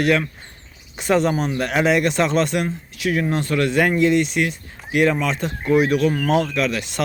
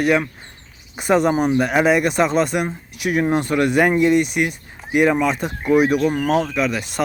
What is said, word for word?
Kısa zamanda əlaqə saxlasın. iki gündən sonra zəng eləyirsiniz. Deyirəm artıq qoyduğum mal qardaş